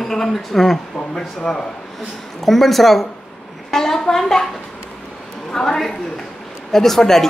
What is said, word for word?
Kompens Rav. Hello, Panda. That is for daddy.